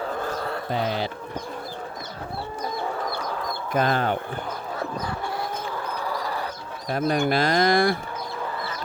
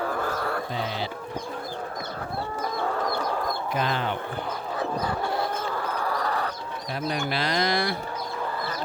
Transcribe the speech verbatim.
แปดเก้าแป๊บหนึ่งนะ